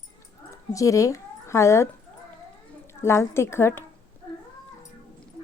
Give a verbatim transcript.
जिरे, हळद, लाल तिखट,